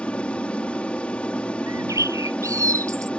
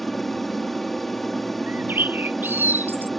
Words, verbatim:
(no speech)